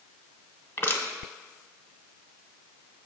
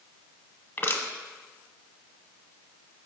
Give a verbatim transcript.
(no speech)